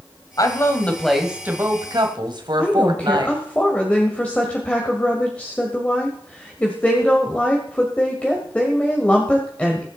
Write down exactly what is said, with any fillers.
I've loaned the place to both couples for a I fortnight. I don't care a farthing for such a pack of rubbish, said the wife. If they don't like what they get, they may lump it and